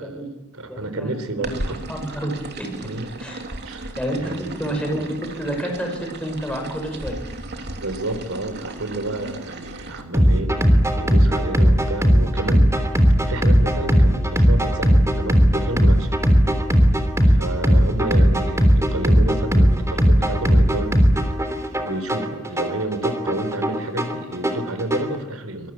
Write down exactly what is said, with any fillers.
انا كان نفسي برضه. يعني انت كنت مشاريع كنت دكاتره سبت انت معاك كل شويه. بالظبط اه كل بقى عمال ايه يسمع وبتاع وكده. في حاجات مثلا كان في مشروع بيتسمى بدون مناقشه، فهم يعني يقللوا مثلا التقدم بتاعكم، ويشوفوا لو هي مطابقه وانت عامل الحاجات دي يدوك عليها درجه في اخر يوم.